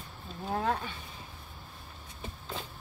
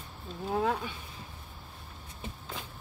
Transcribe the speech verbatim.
Đó.